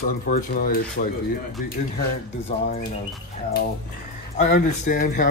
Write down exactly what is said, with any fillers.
Unfortunately, it's like the, the inherent design of how I understand how